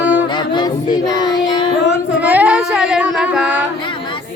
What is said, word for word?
ఓం శివాయ